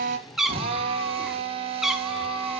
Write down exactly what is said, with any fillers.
(no speech)